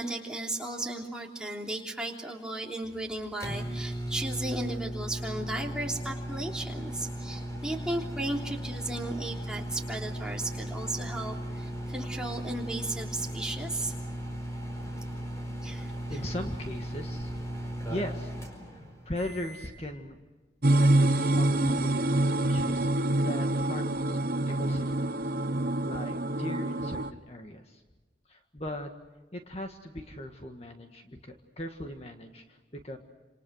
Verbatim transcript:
Genetic is also important. They try to avoid inbreeding by choosing individuals from diverse populations. Do you think reintroducing apex predators could also help control invasive species? In some cases, yes, predators can reduce populations of species that harm ecosystems, like deer in certain areas. But it has to be careful managed beca- carefully managed